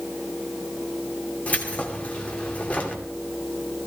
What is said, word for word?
(no speech)